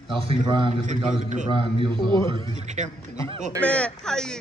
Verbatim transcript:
Alfie Brand, if we got a new brand, Neil's offer. Man, how you